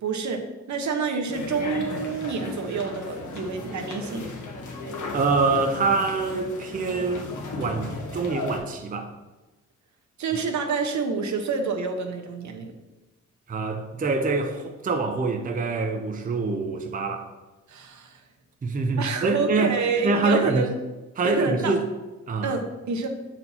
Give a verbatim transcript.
不是，那相当于是中年左右的一位男明星。呃，他偏晚中年晚期吧。就是大概是五十岁左右的那种年龄。啊，再再再往后一点，大概五十五、五十八了。OK， 那他的可能，他的可能是啊，嗯，你说。